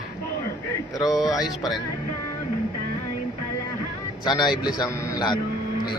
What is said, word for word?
Pero ayos pa rin. Sana i-bless ang lahat.